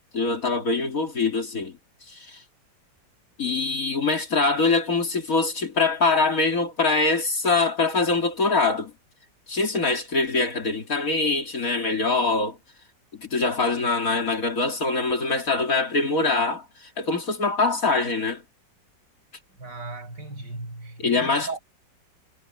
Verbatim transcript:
Eu estava bem envolvido, assim. E o mestrado, ele é como se fosse te preparar mesmo para essa, para fazer um doutorado. Te ensinar a escrever academicamente, né, melhor, o que tu já fazes na, na, na graduação, né, mas o mestrado vai aprimorar. É como se fosse uma passagem, né? Ah, entendi. Ele é E mais.